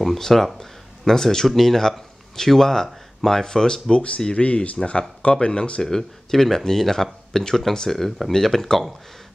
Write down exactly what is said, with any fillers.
ผมสำหรับหนังสือชุดนี้นะครับชื่อว่า My First Book Series นะครับก็เป็นหนังสือที่เป็นแบบนี้นะครับเป็นชุดหนังสือแบบนี้จะเป็นกล่อง